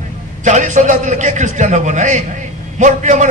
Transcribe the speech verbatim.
ଚାଳିଶ ହଜାର ଦେଲେ କିଏ ଖ୍ରୀଷ୍ଟିଆନ ହବ ନାହିଁ। ମୋର ପ୍ରିୟ